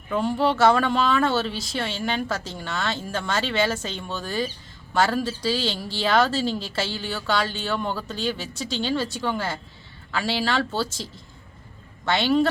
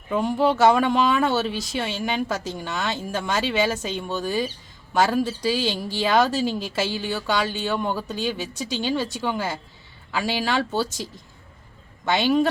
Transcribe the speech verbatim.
ரொம்ப கவனமான ஒரு விஷயம் என்னன்னு பார்த்தீங்கன்னா, இந்த மாதிரி வேலை செய்யும்போது மறந்துட்டு எங்கேயாவது நீங்கள் கையிலையோ கால்லையோ முகத்துலையோ வச்சிட்டிங்கன்னு வச்சுக்கோங்க, அன்னைய நாள் போச்சு. பயங்கர